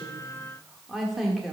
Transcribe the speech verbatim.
I thank you.